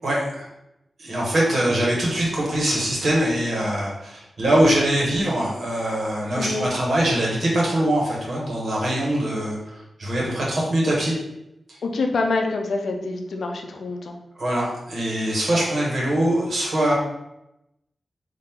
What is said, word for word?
Ouais et en fait, heu, j'avais tout de suite compris ce système et heu, là où j'allais vivre, heu, là où je trouverais un travail, j'allais habiter pas trop loin en fait, tu vois? Dans un rayon de je voyais à peu près trente minutes à pied. Voilà et soit je prenais le vélo, soit